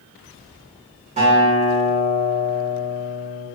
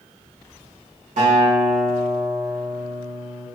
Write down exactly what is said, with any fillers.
(no speech)